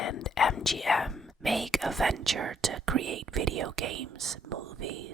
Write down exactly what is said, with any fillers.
and M G M make a venture to create video games, movies,